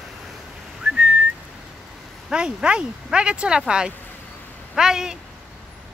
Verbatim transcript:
Vai, vai, vai che ce la fai. Vai.